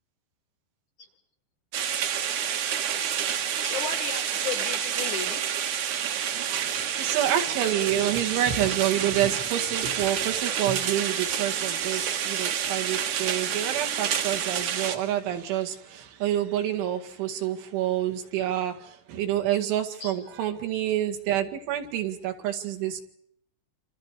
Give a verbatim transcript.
So what do you have to say, beautiful lady? So actually, you know, he's right as well. You know, there's forcing for forcing for being the choice of this, you know, private thing. There are other factors as well, other than just uh, you know, burning of fossil fuels. There are, you know, exhaust from companies. There are different things that causes this